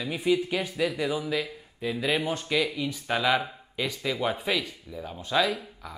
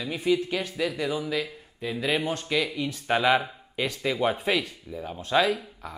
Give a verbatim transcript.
MiFID, que es desde donde tendremos que instalar este watch face. Le damos ahí, a